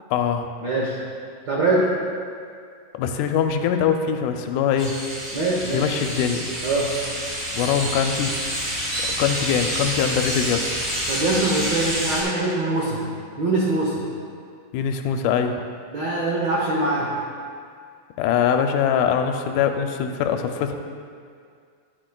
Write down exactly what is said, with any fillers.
اه. ماشي. ده براوتو. بس مش هو مش جامد قوي في فيفا، بس اللي هو ايه، ماشي. بيمشي الدنيا. اه. وراهم كانتي. كانتي جامد، كانتي اندر ريتد يا اسطى. طب يا اسطى والتاني عندك اسمه موسى، يونس موسى. يونس موسى، ايوه. ده ده ما بيلعبش معاك. آه يا باشا، انا نص اللعب نص الفرقه صفته.